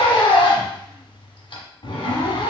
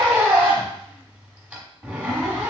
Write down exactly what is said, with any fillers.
(no speech)